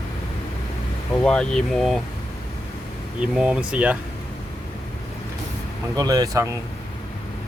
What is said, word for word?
เพราะว่าอีโมอีโมมันเสียมันก็เลยสั่ง